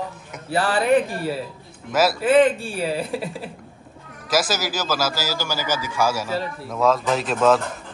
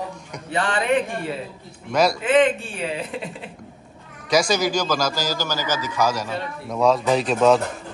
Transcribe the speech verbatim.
यार एक ही है, मैं एक ही है। कैसे वीडियो बनाते हैं ये तो मैंने कहा दिखा देना। नवाज भाई के बाद